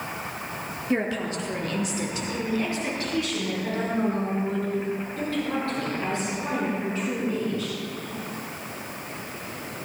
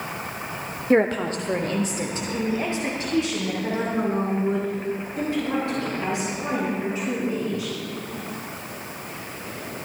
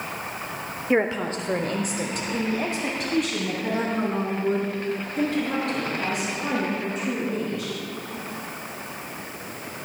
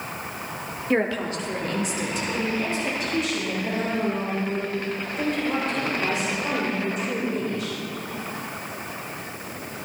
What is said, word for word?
Kira paused for an instant, in the expectation that the Avalon would interrupt her by supplying her true age.